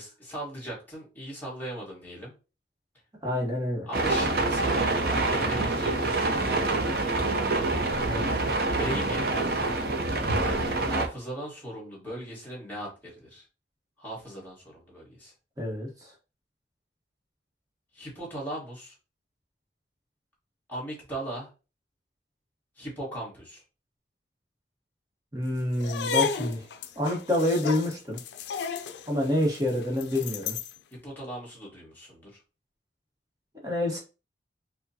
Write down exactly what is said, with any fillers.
Sallayacaktın, iyi sallayamadın diyelim. Aynen öyle. Ama şimdi hafızadan sorumlu bölgesine ne ad verilir? Hafızadan sorumlu bölgesi. Evet. Hipotalamus, amigdala, hipokampüs. Hmm, bak şimdi. Amigdalayı duymuştum. Ama ne işe yaradığını bilmiyorum. Hipotalamus'u da duymuşsundur. Yani